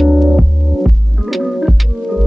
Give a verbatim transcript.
(no speech)